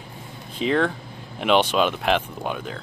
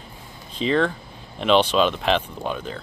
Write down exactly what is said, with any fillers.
here and also out of the path of the water there.